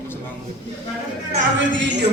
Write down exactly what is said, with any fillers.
Salamat.